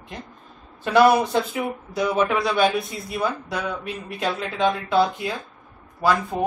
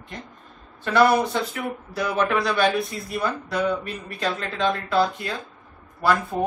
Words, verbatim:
Okay. So now substitute the whatever the values is given. The we we calculated already torque here one four.